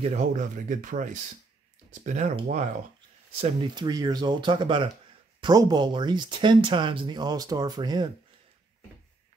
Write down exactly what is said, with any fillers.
get a hold of at a good price. It's been out a while. seventy-three years old. Talk about a Pro Bowler. He's ten times in the All-Star for him.